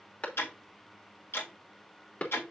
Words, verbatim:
(no speech)